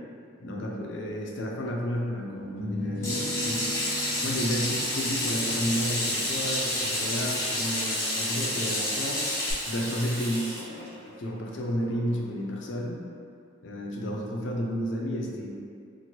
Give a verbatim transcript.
Donc ad ehm, stella con la luna con con diversi con diversi studi sulla economia del settore, d'après pays. Tu vas partir en Namibie, tu connais personne, heu, tu dois te refaire de nouveaux amis et c'était